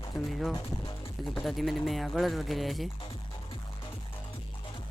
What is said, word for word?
તમે જો હજી બધા ધીમે ધીમે આગળ જ વધી રહ્યા છે.